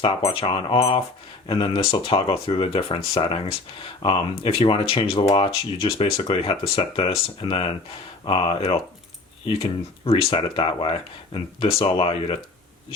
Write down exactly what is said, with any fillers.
stopwatch on off, and then this will toggle through the different settings. Um, if you want to change the watch, you just basically have to set this, and then uh, it'll you can reset it that way, and this will allow you to